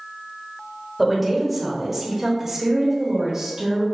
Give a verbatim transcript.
But when David saw this, he felt the Spirit of the Lord stir